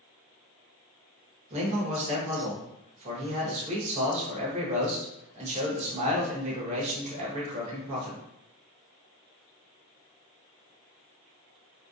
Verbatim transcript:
Lingmeng was then puzzled, for he had a sweet sauce for every roast, and showed the smile of invigoration to every croaking puffin.